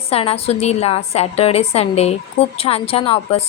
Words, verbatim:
सणासुदीला Saturday Sunday खूप छान छान ऑफर्स